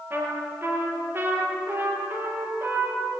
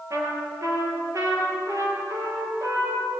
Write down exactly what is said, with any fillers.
(no speech)